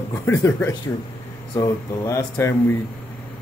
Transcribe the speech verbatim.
go to the restroom. So the last time we